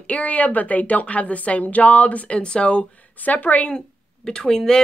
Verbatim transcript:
area, but they don't have the same jobs, and so separating between them